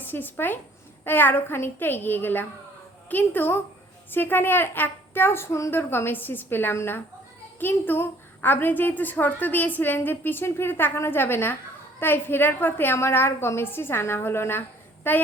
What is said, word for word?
শেষ পাই, তাই আরও খানিকটা এগিয়ে গেলাম, কিন্তু সেখানে আর একটাও সুন্দর গমের শীষ পেলাম না। কিন্তু আপনি যেহেতু শর্ত দিয়েছিলেন যে পিছন ফিরে তাকানো যাবে না, তাই ফেরার পথে আমার আর গমের শীষ আনা হলো না।